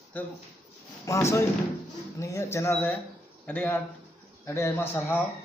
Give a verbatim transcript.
तो महाशय निया चैनल रे अड़ी आट अड़ी आयमा सरहाव